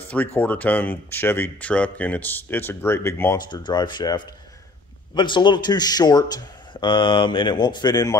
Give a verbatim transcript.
three quarter ton Chevy truck, and it's it's a great big monster drive shaft, but it's a little too short, um, and it won't fit in my